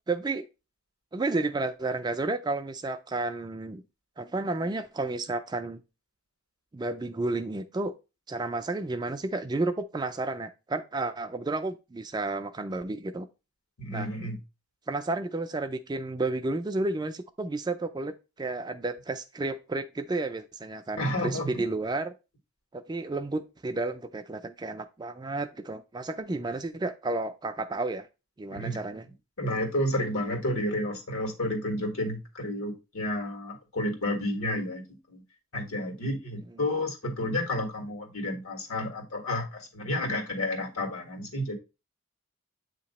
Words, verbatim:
Tapi, gue jadi penasaran Kak, sebenarnya kalau misalkan apa namanya, kalau misalkan babi guling itu cara masaknya gimana sih Kak? Jujur aku penasaran ya. Kan eh, kebetulan aku bisa makan babi gitu. Nah, Hmm. penasaran gitu loh cara bikin babi guling itu sebenarnya gimana sih? Kok bisa tuh kulit kayak ada tes kriuk-kriuk gitu ya biasanya kan. Crispy di luar, tapi lembut di dalam tuh kayak kelihatan kayak enak banget gitu. Masaknya gimana sih Kak? Kalau Kakak tahu ya, gimana caranya? Nah, itu sering banget tuh di reels-reels tuh ditunjukin kriuknya kulit babinya ya gitu. Nah, jadi itu Mm-mm. sebetulnya kalau kamu di Denpasar atau ah sebenarnya agak ke daerah Tabanan sih. Jadi